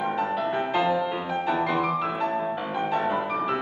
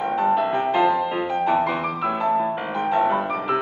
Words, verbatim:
(no speech)